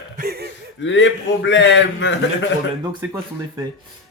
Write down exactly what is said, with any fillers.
Les problèmes. Les problèmes. Donc c'est quoi son effet?